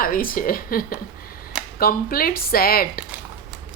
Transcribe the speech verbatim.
આવી છે complete set